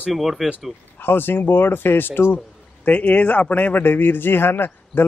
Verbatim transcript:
housing board face to housing board face to ਤੇ ਇਹ ਆਪਣੇ ਵੱਡੇ ਵੀਰ ਜੀ ਹਨ